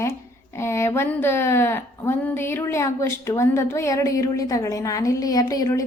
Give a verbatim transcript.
ಒಂದು ಒಂದು ಈರುಳ್ಳಿ ಆಗುವಷ್ಟು ಒಂದು ಅಥವಾ ಎರಡು ಈರುಳ್ಳಿ ತಗೊಳ್ಳಿ. ನಾನಿಲ್ಲಿ ಎರಡು ಈರುಳ್ಳಿ